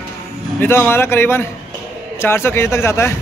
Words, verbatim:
नहीं तो हमारा करीबन चार सौ केजी तक जाता है।